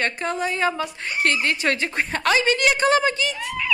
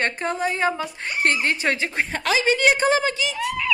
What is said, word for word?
Yakalayamaz. Kedi çocuk. Ay beni yakalama git.